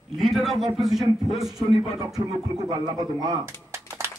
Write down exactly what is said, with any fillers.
Leader of opposition post Sonipa Doctor Mukruku Balaba Dunga.